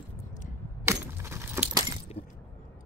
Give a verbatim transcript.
(no speech)